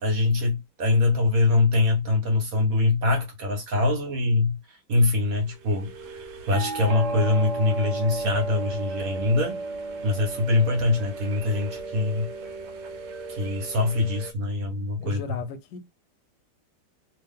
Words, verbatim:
a gente ainda talvez não tenha tanta noção do impacto que elas causam e, enfim, né? Tipo, eu acho que é uma coisa muito negligenciada hoje em dia ainda, mas é super importante, né? Tem muita gente que, que sofre disso, né? E é uma Eu coisa. jurava que